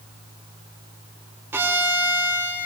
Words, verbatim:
(no speech)